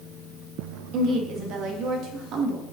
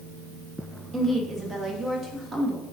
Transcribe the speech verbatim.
Indeed, Isabella, you are too humble.